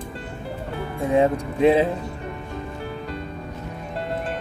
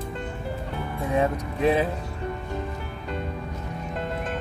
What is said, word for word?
वगैरह कुछ दे रहे हैं।